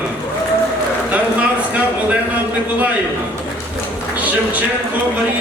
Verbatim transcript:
Тарнавська Олена Миколаївна, Шевченко Марія.